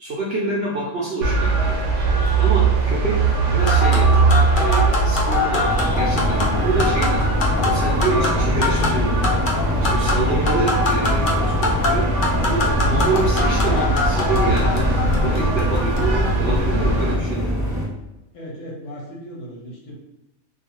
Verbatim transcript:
Sokak kedilerine bakması hoşuma gitti. Ama köpek biraz şey yani, eee, sıkıntılı yani gerçekten. Bu da şey değil, sen diyor ya şeyleri söylüyorum. İşte salonları, eee, gösteriyor. Onların sıkıştı ama sabır geldi. Bunu ilk defa duydum. Olabilir mi böyle bir şey? Evet, evet, bahsediyorlar öyle işte